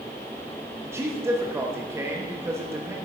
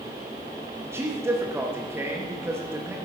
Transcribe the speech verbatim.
Chief difficulty came because it depended